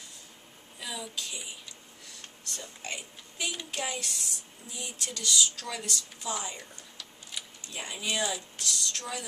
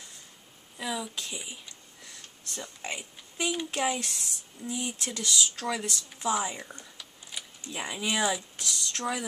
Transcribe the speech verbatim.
Okay, so I think I need to destroy this fire. Yeah, I need to like, destroy the